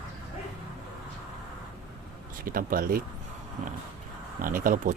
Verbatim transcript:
Terus kita balik. Nah, nah ini kalau bocor